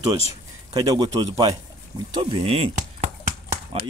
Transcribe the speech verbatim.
gostoso. Cadê o gostoso, pai? Muito bem. Aí